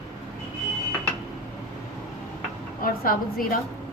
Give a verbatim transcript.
और साबुत ज़ीरा